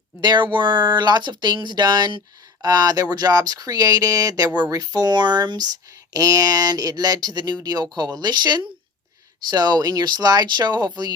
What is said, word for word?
there were lots of things done. Uh, there were jobs created. There were reforms, and it led to the New Deal coalition. So in your slideshow, hopefully